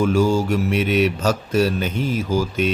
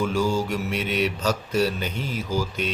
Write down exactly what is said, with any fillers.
लोग मेरे भक्त नहीं होते।